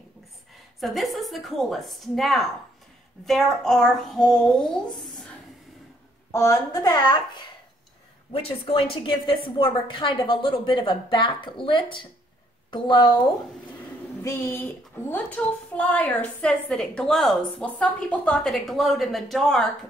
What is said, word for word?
So this is the coolest. Now, there are holes on the back, which is going to give this warmer kind of a little bit of a backlit glow. The little flyer says that it glows. Well, some people thought that it glowed in the dark,